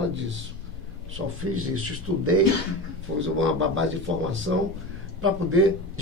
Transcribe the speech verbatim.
disso. Só fiz isso, estudei, fiz uma base de formação para poder